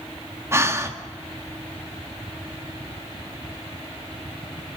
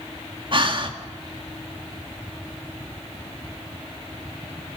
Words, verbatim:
(no speech)